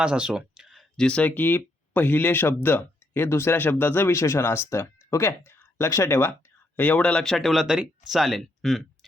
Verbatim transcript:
समास असो, जसं की पहिले शब्द हे दुसऱ्या शब्दाचं विशेषण असतं. ओके, लक्षात ठेवा, एवढं लक्षात ठेवलं तरी चालेल.